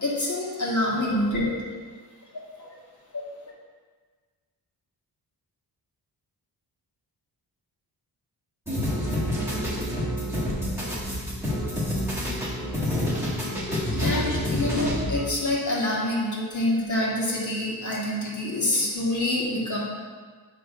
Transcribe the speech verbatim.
It's an alarming truth. And you know, it's like alarming to think that the city identity is slowly becoming